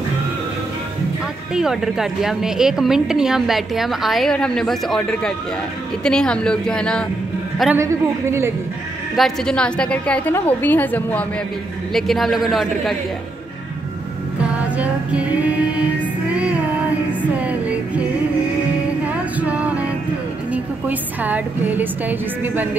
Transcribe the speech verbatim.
आते ही ऑर्डर कर दिया हमने, एक मिनट नहीं हम बैठे, हम आए और हमने बस ऑर्डर कर दिया है। इतने हम लोग जो है ना, और हमें भी भूख भी नहीं लगी। घर से जो नाश्ता करके आए थे ना वो भी हजम हुआ हमें अभी, लेकिन हम लोगों ने ऑर्डर कर दिया है। कोई सैड प्लेलिस्ट है जिसमें बंदे